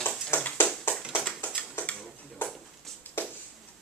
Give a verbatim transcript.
(no speech)